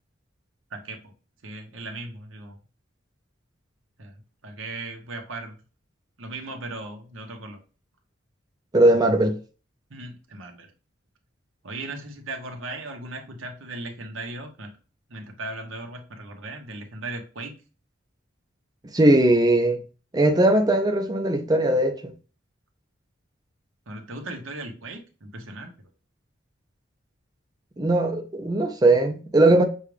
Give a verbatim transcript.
¿Para qué, po? Sí, es la misma, digo. eh, ¿Para qué voy a jugar lo mismo pero de otro color? Pero de Marvel. Mm, de Marvel. Oye, no sé si te acordáis o alguna vez escuchaste del legendario, bueno, mientras estaba hablando de Overwatch me recordé, del legendario Quake. Sí. En este me está viendo el resumen de la historia, de hecho. ¿No ¿Te gusta la historia del Quake? Impresionante. No, no sé. Lo que pasa